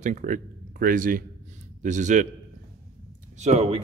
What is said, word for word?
Nothing crazy. This is it. So we